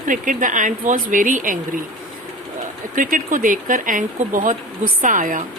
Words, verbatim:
Cricket the ant was very angry. Cricket को देखकर एंट को बहुत गुस्सा आया।